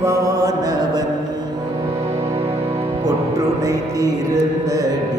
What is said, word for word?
வானவன் பொற்றுணை தீர்ந்தடி